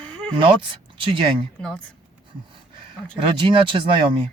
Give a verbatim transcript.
Noc czy dzień? Noc. Oczywiście. Rodzina czy znajomi?